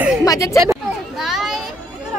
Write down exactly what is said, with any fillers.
มาจะเช็ด